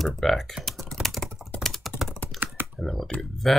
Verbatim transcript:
we're back. And then we'll do that.